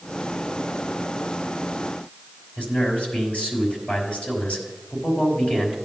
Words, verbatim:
His nerves being soothed by the stillness, Popopo began